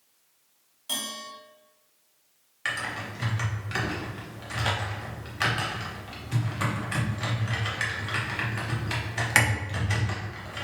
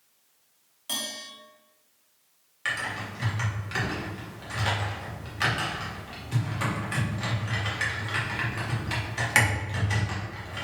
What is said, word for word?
(no speech)